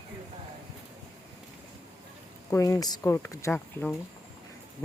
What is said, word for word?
Queen's court Jaflong.